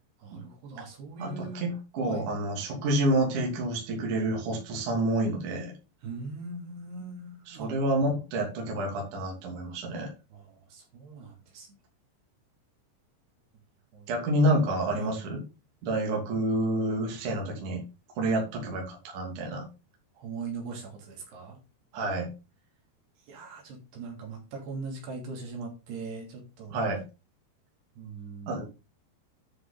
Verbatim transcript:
なるほど。あ、そうあとは結いう、は構、い。あの、食事も提供してくれるホストさんも多いので、うーん。あ、それはもっとやっとけばよかったなって思いましたね。ああ、そうなんですね。なるほど。逆になんかあります？大学生の時にこれやっとけばよかったなみたいな。思い残したことですか？はい。いやー、ちょっとなんか全く同じ回答してしまって、ちょっと、はい。うーあ、ん。